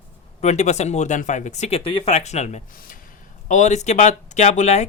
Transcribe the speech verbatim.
Twenty percent more than five x, ठीक है। तो ये फ्रैक्शनल में। और इसके बाद क्या बोला है